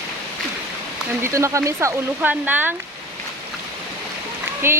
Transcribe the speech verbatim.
Nandito na kami sa uluhan ng